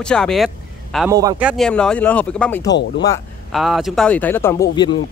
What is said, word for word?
Ultra a bê ét. À, màu vàng cát như em nói thì nó hợp với các bác mệnh thổ đúng không ạ? À, chúng ta thì thấy là toàn bộ viền